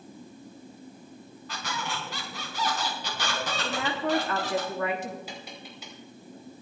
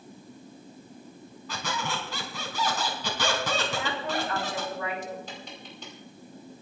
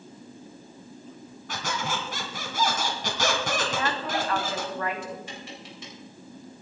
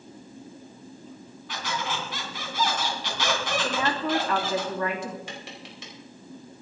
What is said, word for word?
Network object right to